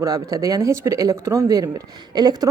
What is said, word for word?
rabitədə. Yəni heç bir elektron vermir. Elektron